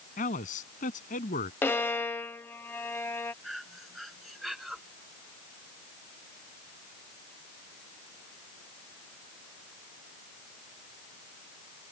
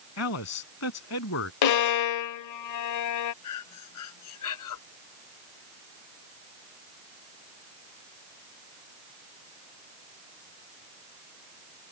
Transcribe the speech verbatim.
Alice, that's Edward.